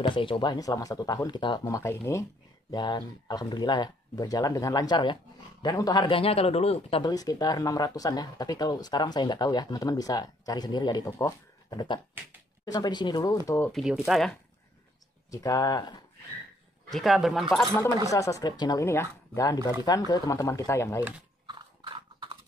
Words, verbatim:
Sudah saya coba ini selama satu tahun kita memakai ini, dan alhamdulillah ya, berjalan dengan lancar ya. Dan untuk harganya kalau dulu kita beli sekitar enam ratusan ya, tapi kalau sekarang saya nggak tahu ya, teman-teman bisa cari sendiri ya di toko terdekat. Sampai di sini dulu untuk video kita ya. Jika jika bermanfaat, teman-teman bisa subscribe channel ini ya, dan dibagikan ke teman-teman kita yang lain.